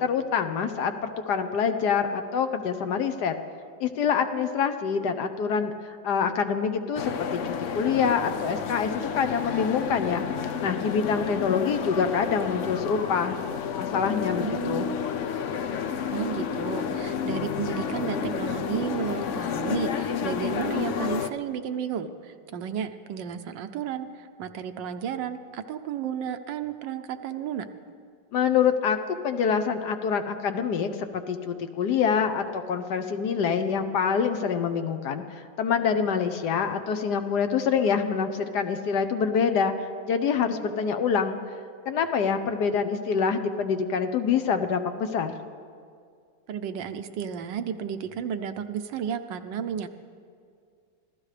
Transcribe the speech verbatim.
terutama saat pertukaran pelajar atau kerjasama riset. Istilah administrasi dan aturan eh, akademik itu seperti cuti kuliah atau S K S itu kadang membingungkan ya. Nah, di bidang teknologi juga kadang muncul serupa. Masalahnya begitu. Oh gitu. Dari pendidikan dan teknologi menuju policy, bagian mana yang paling sering bikin bingung? Contohnya penjelasan aturan, materi pelajaran, atau penggunaan perangkatan lunak. Menurut aku, penjelasan aturan akademik seperti cuti kuliah atau konversi nilai yang paling sering membingungkan. Teman dari Malaysia atau Singapura itu sering ya menafsirkan istilah itu berbeda, jadi harus bertanya ulang. Kenapa ya perbedaan istilah di pendidikan itu bisa berdampak besar? Perbedaan istilah di pendidikan berdampak besar ya karena